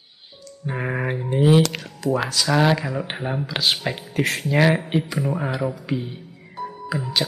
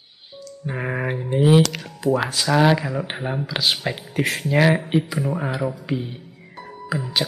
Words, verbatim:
Nah, ini puasa kalau dalam perspektifnya Ibnu Arabi. Pencek